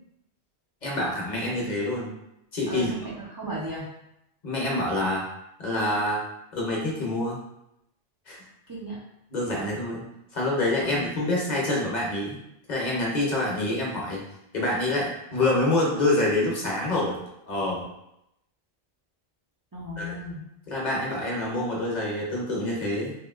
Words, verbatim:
Em bảo thẳng mẹ em như thế luôn. Chị Ờ xong tin. mẹ không bảo gì à? Mẹ em bảo là là ừ mày thích thì mua. Kinh ạ. Đơn giản thế thôi. Sau lúc đấy là em thì không biết size chân của bạn ý. Thế là em nhắn tin cho bạn ý, em hỏi thì bạn ấy lại vừa mới mua đôi giày đến lúc sáng rồi. Ờ. Ồ. Đấy. Thế là bạn ấy bảo em là mua một đôi giày tương tự như thế.